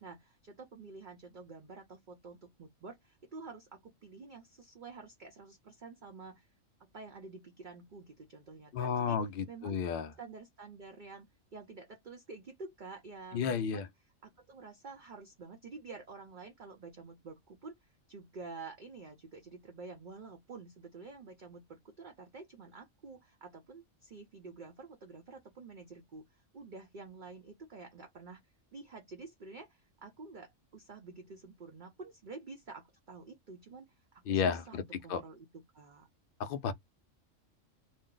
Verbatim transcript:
Nah, contoh pemilihan contoh gambar atau foto untuk mood board, itu harus aku pilihin yang sesuai harus kayak seratus persen sama apa yang ada di pikiranku gitu contohnya kan. Oh, Jadi gitu memang ya. standar-standar yang yang tidak tertulis kayak gitu, Kak, yang Iya memang iya. aku tuh ngerasa harus banget. Jadi biar orang lain kalau baca mood board-ku pun juga ini ya, juga jadi terbayang. Walaupun sebetulnya yang baca mood board-ku tuh rata-ratanya cuman aku, ataupun si videographer, fotografer, ataupun manajerku. Udah yang lain itu kayak nggak pernah lihat. Jadi sebenarnya aku nggak usah begitu sempurna pun sebenarnya bisa, aku tuh tahu itu, cuman aku Iya, susah ngerti untuk kok. kontrol itu, Kak. Aku pa